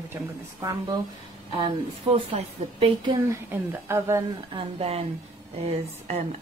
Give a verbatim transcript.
which I'm going to scramble. Um, there's four slices of bacon in the oven, and then there's um,